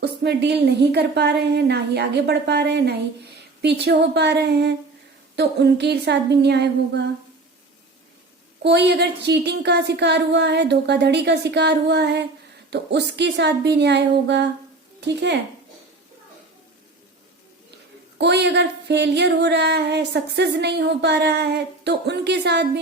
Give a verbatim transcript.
उसमें डील नहीं कर पा रहे हैं, ना ही आगे बढ़ पा रहे हैं, ना ही पीछे हो पा रहे हैं, तो उनके साथ भी न्याय होगा। कोई अगर चीटिंग का शिकार हुआ है, धोखाधड़ी का शिकार हुआ है, तो उसके साथ भी न्याय होगा। ठीक है। कोई अगर फेलियर हो रहा है, सक्सेस नहीं हो पा रहा है, तो उनके साथ भी